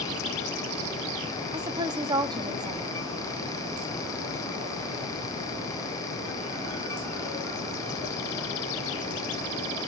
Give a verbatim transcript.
I suppose these alternates are.